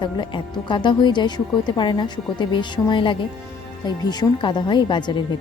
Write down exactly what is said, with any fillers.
রাস্তাগুলো এত কাদা হয়ে যায়, শুকোতে পারে না, শুকোতে বেশ সময় লাগে, তাই ভীষণ কাদা হয় এই বাজারের ভেতর।